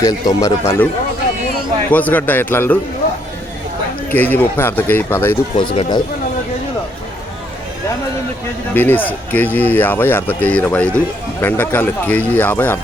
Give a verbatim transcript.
KG తొంభై రూపాయలు. కోసుగడ్డ ఎట్లా కేజీ ముప్పై, అర్ధ కేజీ పదహైదు. కోసుగడ్డ బీనీస్ కేజీ యాభై, అర్ధ కేజీ ఇరవై ఐదు. బెండకాయలు కేజీ యాభై,